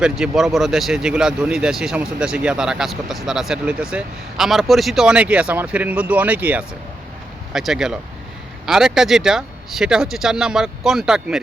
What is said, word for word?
যে বড় বড় দেশে যেগুলো ধনী দেশ সেই সমস্ত দেশে গিয়া তারা কাজ করতেছে, তারা সেটেল হইতেছে। আমার পরিচিত অনেকেই আছে, আমার ফ্রেন্ড বন্ধু অনেকেই আছে। আচ্ছা গেল আরেকটা যেটা, সেটা হচ্ছে চার নাম্বার কন্ট্রাক্ট ম্যারেজ।